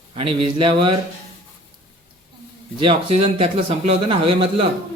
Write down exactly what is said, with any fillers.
आणि विजल्यावर जे ऑक्सिजन त्यातलं संपलं होतं ना हवेमधलं